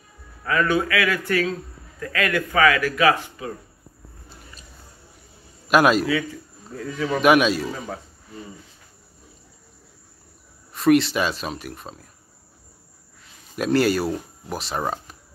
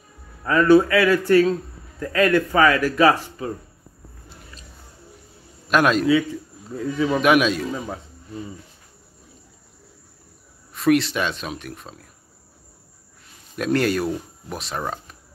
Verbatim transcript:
and do anything to edify the gospel. That are you. That are you. Mm. Freestyle something for me. Let me hear you bust a rap.